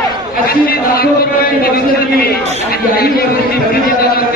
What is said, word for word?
अस्सी लाखों रुपए की बचत की